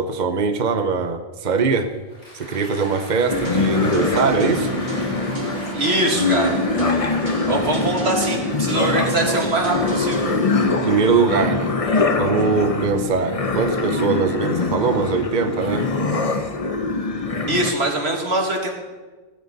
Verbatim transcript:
pessoalmente lá na pizzaria? Você queria fazer uma festa de aniversário, é isso? Isso, cara. Vamos, vamos voltar sim. Precisa organizar isso o mais rápido possível. Em primeiro lugar, vamos pensar quantas pessoas mais ou menos você falou? Umas oitenta, né? Isso, mais ou menos umas oitenta